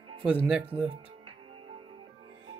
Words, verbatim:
for the neck lift.